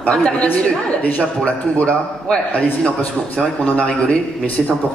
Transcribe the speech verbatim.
Ah oui, international. Déjà pour la tombola, ouais. Allez-y, non, parce que c'est vrai qu'on en a rigolé, mais c'est important.